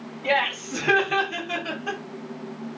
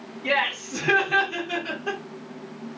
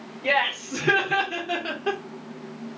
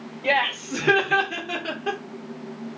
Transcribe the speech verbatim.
Yes!